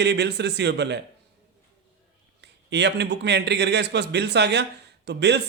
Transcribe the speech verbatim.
के लिए bills receivable है, ये अपनी बुक में एंट्री करेगा, इसके पास बिल्स आ गया तो बिल्स